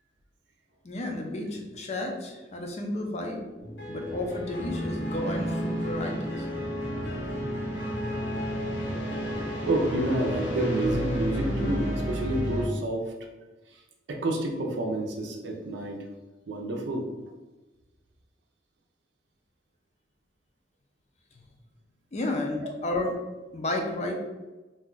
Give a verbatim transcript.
Yeah, the beach shacks had a simple vibe, but offered delicious Goan food varieties. Oh, even I like their music, music too, especially those soft acoustic performances at night. Wonderful. Yeah, and our bike ride